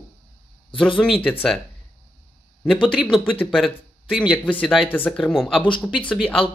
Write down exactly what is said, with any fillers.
Зрозумійте це. Не потрібно пити перед тим, як ви сідаєте за кермом. Або ж купіть собі алкоголь.